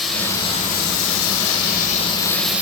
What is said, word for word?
(no speech)